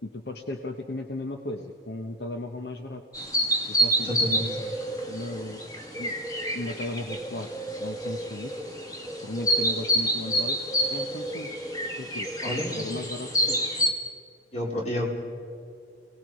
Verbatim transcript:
E tu podes ter praticamente a mesma coisa com um telemóvel mais barato. Eu posso dizer que o meu, o meu telemóvel atual é um Samsung, por muito que eu não gosto muito do Android, é um Samsung. Porquê? Olha, é o mais barato que eu. Eu, eu